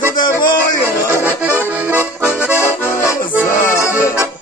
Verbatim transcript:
demonio,